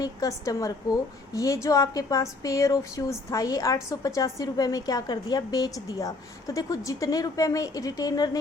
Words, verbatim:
एक कस्टमर को ये जो आपके पास पेयर ऑफ शूज़ था ये आठ सौ पचासी रुपये में क्या कर दिया, बेच दिया। तो देखो जितने रुपए में रिटेनर ने